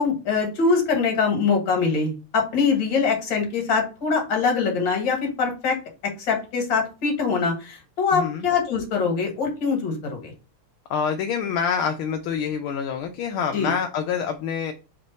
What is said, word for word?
अ, choose करने का मौका मिले, अपनी रियल एक्सेंट के साथ थोड़ा अलग लगना या फिर परफेक्ट एक्सेप्ट के साथ फिट होना, तो आप हुँ। क्या चूज़ करोगे और क्यों चूज़ करोगे? अ, देखिए मैं आखिर में तो यही बोलना चाहूँगा कि हाँ, मैं जी, अगर अपने